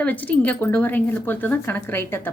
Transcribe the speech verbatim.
வச்சுட்டு இங்கே கொண்டு வரீங்கள பொறுத்து தான் கணக்கு ரைட்டை